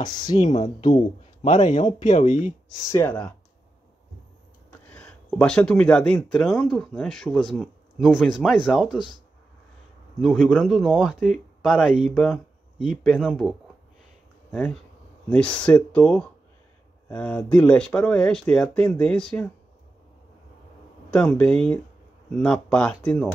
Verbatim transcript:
acima do Maranhão, Piauí, Ceará. Bastante umidade entrando, né? Chuvas, nuvens mais altas no Rio Grande do Norte, Paraíba e Pernambuco, né? Nesse setor uh, de leste para oeste é a tendência, também na parte norte.